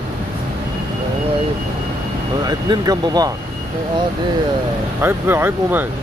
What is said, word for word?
اتنين جنب بعض. اه دي عيب عيب قماش.